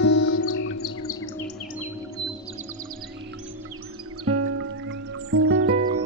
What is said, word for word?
(no speech)